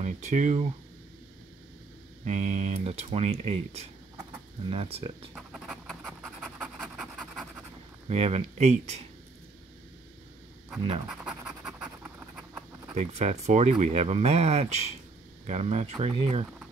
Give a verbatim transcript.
twenty-two, and a twenty-eight, and that's it. We have an eight. No. Big fat forty, we have a match. Got a match right here.